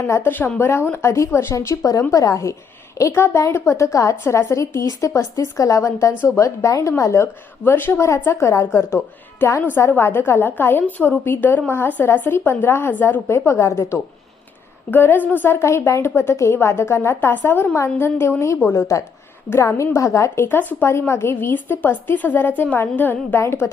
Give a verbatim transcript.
तर शंभराहून अधिक वर्षांची परंपरा आहे. एका बँड पथकात सरासरी तीस ते पस्तीस कलावंतांसोबत बँड मालक वर्षभराचा करार करतो. त्यानुसार वादकाला कायमस्वरूपी दरमहा सरासरी पंधरा हजार रुपये पगार देतो. गरजनुसार काही बँड पथके वादकांना तासावर मानधन देऊनही बोलवतात. ग्रामीण भागात एका सुपारी मागे वीस ते पस्तीस हजाराचे मानधन बँड पथक